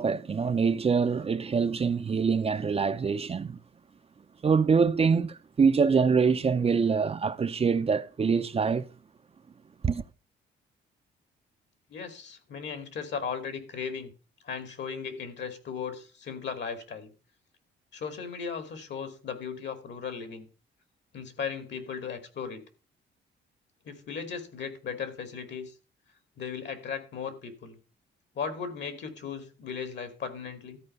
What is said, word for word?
Like, you know, nature, it helps in healing and relaxation. So do you think future generation will uh, appreciate that village life? Yes, many youngsters are already craving and showing a interest towards simpler lifestyle. Social media also shows the beauty of rural living, inspiring people to explore it. If villages get better facilities, they will attract more people. What would make you choose village life permanently?